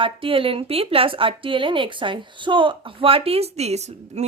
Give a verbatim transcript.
R T L N P plus R T L N X I. So what is this?